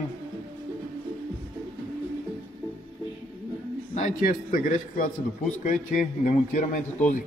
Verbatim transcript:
Най-честата грешка, която се допуска, е, че демонтираме ето този